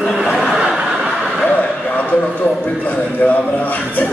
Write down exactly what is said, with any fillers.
Já to na to opět nehledělám rád.